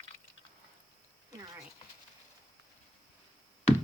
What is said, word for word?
All right.